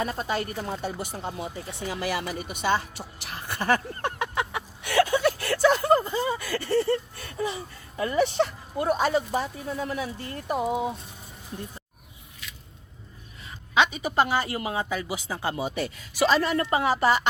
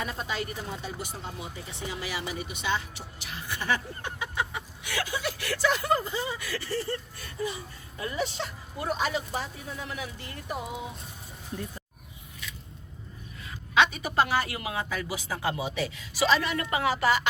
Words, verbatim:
Hanap pa tayo dito mga talbos ng kamote kasi nga mayaman ito sa tsuktsakan. Okay, sama ba? Ala siya, puro alagbati na naman nandito. Dito. At ito pa nga yung mga talbos ng kamote. So ano-ano pa nga pa